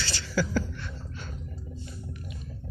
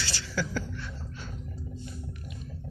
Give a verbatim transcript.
(no speech)